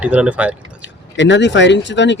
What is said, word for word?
ਇਹਨਾਂ ਨੇ ਫਾਇਰ ਕੀਤਾ। ਇਹਨਾਂ ਦੀ ਫਾਇਰਿੰਗ 'ਚ ਤਾਂ ਨਹੀਂ